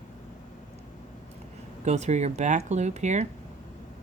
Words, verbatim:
Go through your back loop here.